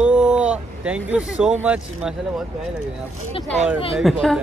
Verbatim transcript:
तो thank you so much, माशाल्लाह बहुत प्यारे लग रहे हैं आप और मैं भी बहुत